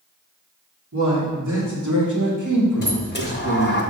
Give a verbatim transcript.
Why, that's the direction I came from, explained